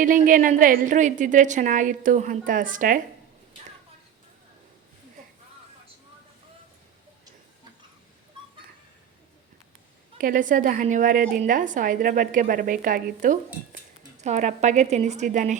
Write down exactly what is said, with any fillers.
Feeling ಏನಂದರೆ ಎಲ್ಲರೂ ಇದ್ದಿದ್ರೆ ಚೆನ್ನಾಗಿತ್ತು ಅಂತ ಅಷ್ಟೇ. ಕೆಲಸದ ಅನಿವಾರ್ಯದಿಂದ ಸೊ ಹೈದ್ರಾಬಾದ್ಗೆ ಬರಬೇಕಾಗಿತ್ತು. ಸೊ ಅವ್ರ ಅಪ್ಪಗೆ ತಿನ್ನಿಸ್ತಿದ್ದಾನೆ